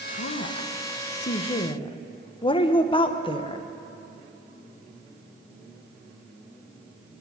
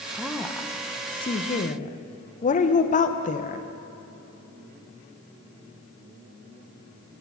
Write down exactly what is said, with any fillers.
Ah, see here. What are you about there?